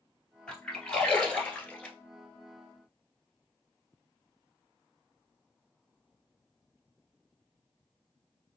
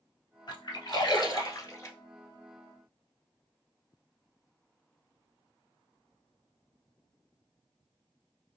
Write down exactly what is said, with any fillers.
(no speech)